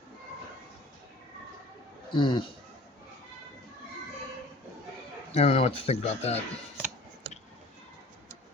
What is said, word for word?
Hmm. I don't know what to think about that.